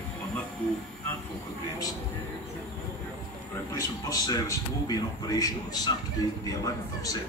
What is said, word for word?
on Loughborough and Falkland Grapes. The replacement bus service will be in operation on Saturday the eleventh of September.